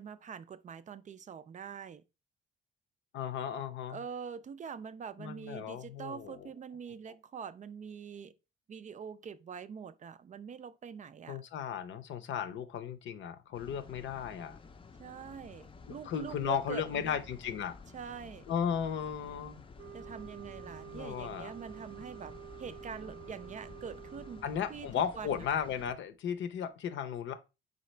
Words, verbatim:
มาผ่านกฎหมายตอนตี สอง ได้ อะฮะ เอๆ อ ทุกอย่างมันแบบ มมัันมี นแบบว่า โอ้โDigital Footprint มันมี ฮ Record มันมีวิดีโอเก็บไว้หมดอะ มันไม่ลบไปไหนอสงะ สารเนาะ สงสารลูกเขาจริง ๆ อะ เขาเลือกไม่ได้อะ ใช่ ลูก คือ ลูกเลืคือน้องเขอกเาเลือกไมกิดไม่่ไไดด้ ้จริง ๆ อะ ใช่ เออ จะทำยังไงล่ะ เเนี่ออ ยอย่างเงี้ยมันทำให้แบบเหตุการณ์ ล อย่างเงี้ยเกิดขึ้นทอันเนี้ยุกยผวี่ทุกวมว่าโหันน่ะ ดมากเลยนะ แต่ที่ ที่ ที่ ที่ทางนู้น ล